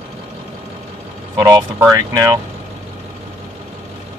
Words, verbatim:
Foot off the brake now.